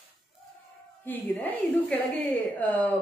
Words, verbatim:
ಹೀಗಿದೆ. ಇದು ಕೆಳಗೆ